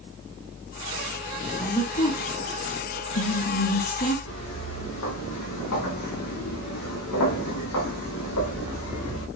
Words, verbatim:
Lalu pun Indonesia